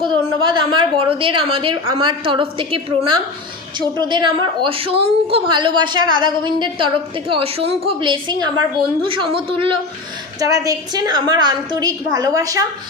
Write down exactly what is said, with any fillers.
ধন্যবাদ। আমার বড়দের আমাদের আমার তরফ থেকে প্রণাম, ছোটদের আমার অসংখ্য ভালোবাসা, রাধা গোবিন্দের তরফ থেকে অসংখ্য ব্লেসিং। আমার বন্ধু সমতুল্য যারা দেখছেন আমার আন্তরিক ভালোবাসা।